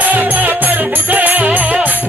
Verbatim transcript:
(no speech)